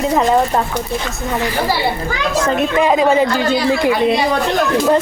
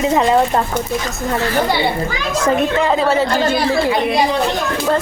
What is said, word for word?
झाल्यावर दाखवते कसं झालं. सगळी तयारी माझ्या जिजीने केली आहे. बस